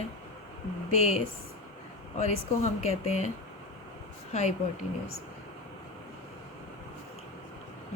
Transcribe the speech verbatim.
Base और इसको हम कहते हैं हाइपोटेन्यूज।